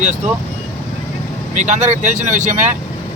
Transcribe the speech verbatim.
చేస్తూ మీకు అందరికీ తెలిసిన విషయమే